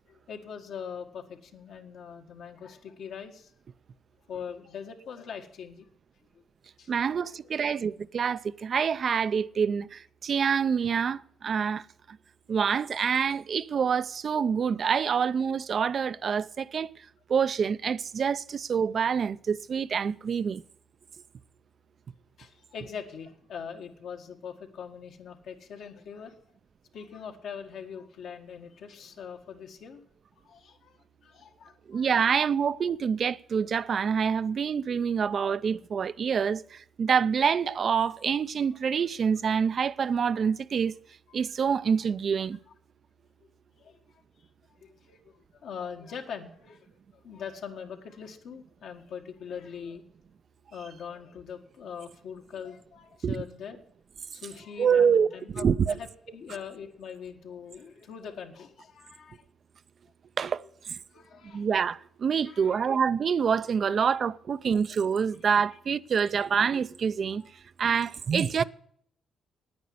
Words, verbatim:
It was uh, perfection, and uh, the mango sticky rice for dessert was life changing. Mango sticky rice is a classic. I had it in Chiang Mai uh, once and it was so good. I almost ordered a second portion. It's just so balanced, sweet and creamy. Exactly, uh, it was a perfect combination of texture and flavor. Speaking of travel, have you planned any trips uh, for this year? Yeah, I am hoping to get to Japan. I have been dreaming about it for years. The blend of ancient traditions and hypermodern cities is so intriguing. Uh, Japan, that's on my bucket list too. I'm particularly uh, drawn to the uh, food culture there, sushi, ramen, and I have uh, eat my way to through the country. Yeah, me too. I have been watching a lot of cooking shows that feature Japanese cuisine, and it just